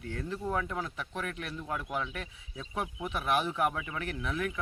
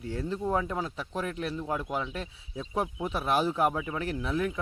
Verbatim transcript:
ఎందుకు అంటే మనం తక్కువ రేట్లో ఎందుకు వాడుకోవాలంటే ఎక్కువ పూత రాదు కాబట్టి మనకి నల్లిని